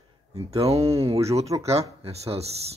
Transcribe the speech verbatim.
Então, hoje eu vou trocar essas